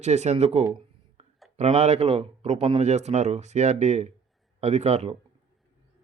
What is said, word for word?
చేసేందుకు ప్రణాళికలు రూపొందన చేస్తున్నారు సిఆర్డీఏ అధికారులు.